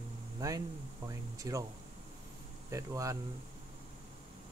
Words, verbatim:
nine point zero. That one